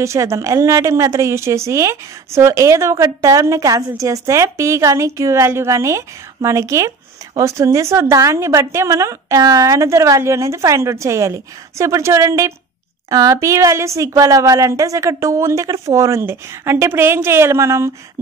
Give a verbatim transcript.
Use చేద్దాం. Eliminating method use చేసి so ఏదో ఒక టర్మ్ని క్యాన్సిల్ చేస్తే పీ కానీ క్యూ వాల్యూ కానీ మనకి వస్తుంది. సో దాన్ని బట్టి మనం అనదర్ వాల్యూ అనేది ఫైండ్ అవుట్ చేయాలి. సో ఇప్పుడు చూడండి పీ వాల్యూస్ ఈక్వల్ అవ్వాలంటే సో ఇక్కడ టూ ఉంది, ఇక్కడ ఫోర్ ఉంది. అంటే ఇప్పుడు ఏం చేయాలి మనం